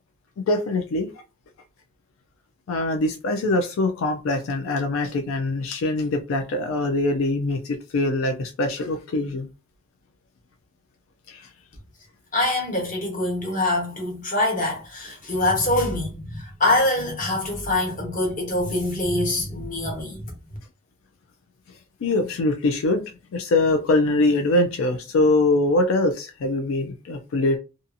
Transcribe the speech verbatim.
Definitely. Uh, the spices are so complex and aromatic, and sharing the platter uh, really makes it feel like a special occasion. I am definitely going to have to try that. You have sold me. I will have to find a good Ethiopian place near me. You absolutely should. It's a culinary adventure. So, what else have you been up to late?